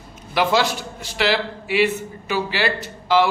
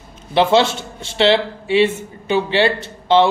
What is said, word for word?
The first step is to get out